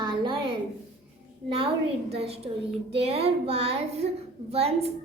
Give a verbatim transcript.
Lion. Now read the story. There was once